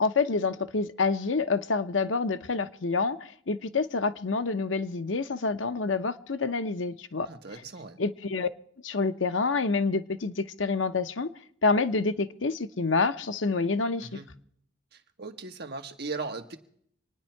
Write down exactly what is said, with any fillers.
En fait, les entreprises agiles observent d'abord de près leurs clients et puis testent rapidement de nouvelles idées sans s'attendre d'avoir tout analysé, tu vois. Intéressant, ouais. Et puis, euh, sur le terrain et même de petites expérimentations permettent de détecter ce qui marche sans se noyer dans les Mmh. chiffres. OK, ça marche et alors, heu,